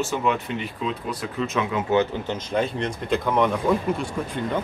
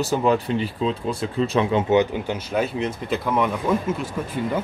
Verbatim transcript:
Außenwart finde ich gut, großer Kühlschrank an Bord und dann schleichen wir uns mit der Kamera nach unten. Grüß Gott, vielen Dank.